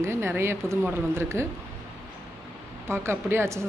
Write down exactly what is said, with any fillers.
நிறைய புது மாடல் வந்திருக்கு. பார்க்க அப்படியே அச்சஸ்